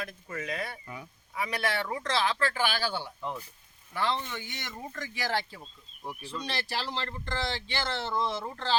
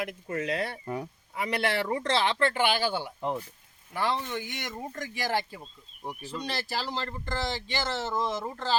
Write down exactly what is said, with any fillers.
ಮಾಡಿದ ಕೂಡಲೇ ಆಮೇಲೆ ರೂಟರ್ ಆಪರೇಟರ್ ಆಗೋದಲ್ಲ. ಹೌದು, ನಾವು ಈ ರೂಟರ್ ಗೇರ್ ಹಾಕಿಬೇಕು. ಸುಮ್ಮನೆ ಚಾಲು ಮಾಡಿಬಿಟ್ರೆ ಗೇರ್ ರೂಟರ್